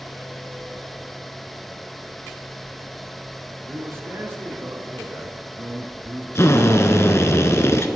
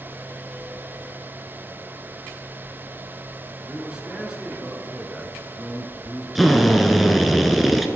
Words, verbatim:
We were scarcely above water when we